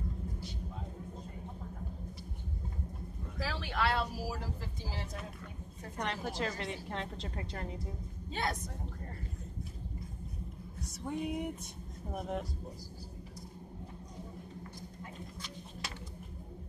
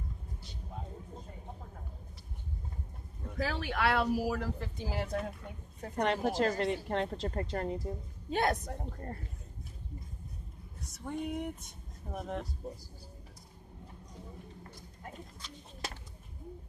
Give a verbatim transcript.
Apparently, I have more than fifty minutes. I have like fifty. Can I put your video? Can I put your picture on YouTube? Yes, I don't care. Sweet. I love it.